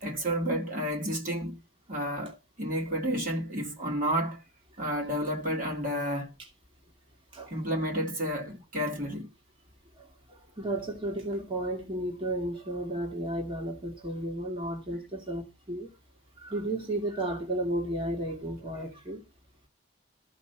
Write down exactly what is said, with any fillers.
exacerbate uh, existing uh, inequitation if or not uh, developed and uh, implemented uh, carefully. That's a critical point. We need to ensure that A I benefits everyone, not just a select few. Did you see that article about A I writing poetry?